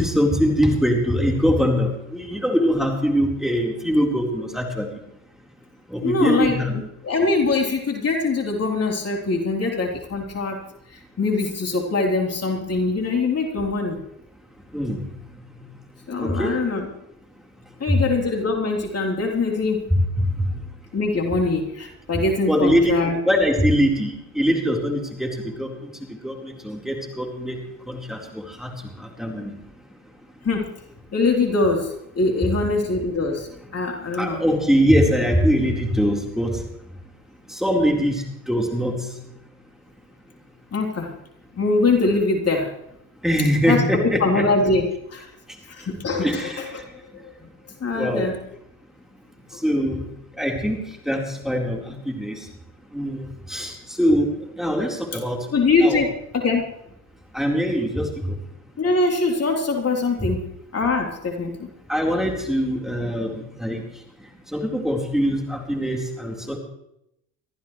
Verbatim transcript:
something different to a governor. We, you know, we don't have female uh, female governors actually, or we No, barely like have. I mean, but if you could get into the governance circle, you can get like a contract, maybe to supply them something. You know, you make your money. Hmm. So I Okay. don't know. When you get into the government, you can definitely make your money by getting For the lady, contract. when I say lady, a lady does not need to get to the government to the government or get government contracts for her to have that money. A lady does. A, a honest lady does. I, I don't Ah, know. okay, yes, I agree. A lady does, but some ladies does not. Okay. We're going to leave it there. That's topic for another day. Wow. Okay. So I think that's fine of happiness. Mm. So now let's talk about So do you now. think? Okay. I'm hearing you. Just speak up. No, no, shoot. You want to talk about something? Alright, definitely. I wanted to um, like some people confuse happiness and such